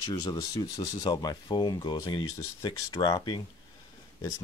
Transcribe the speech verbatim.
of the suit. So this is how my foam goes. I'm going to use this thick strapping. It's